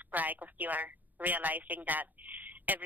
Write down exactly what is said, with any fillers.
cry because you are realizing that